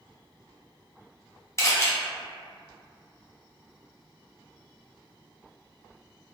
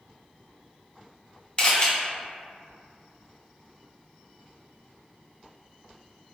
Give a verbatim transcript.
(no speech)